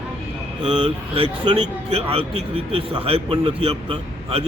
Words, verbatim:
શૈક્ષણિક કે આર્થિક રીતે સહાય પણ નથી આપતા. આજે